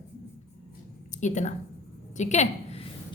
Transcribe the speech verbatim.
इतना, ठीक है।